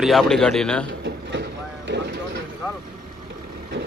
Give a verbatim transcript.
આપણી ગાડીને